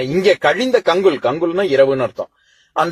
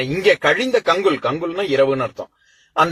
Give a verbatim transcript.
இங்கே கழிந்த கங்குல், கங்குல்னா இரவுன்னு அர்த்தம்.